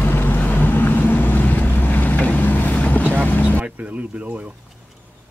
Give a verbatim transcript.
Sharpen this mic with a little bit of oil.